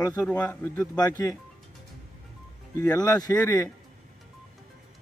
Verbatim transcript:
ಬಳಸಿರುವ ವಿದ್ಯುತ್ ಬಾಕಿ ಇದೆಲ್ಲ ಸೇರಿ